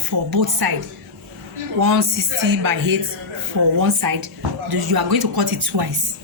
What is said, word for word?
for both sides, one sixty by eight for one side. You are going to cut it twice.